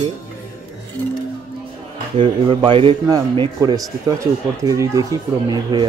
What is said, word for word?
এবার বাইরে না মেঘ করে এসছে, দেখতে পাচ্ছি উপর থেকে যদি দেখি পুরো মেঘ হয়ে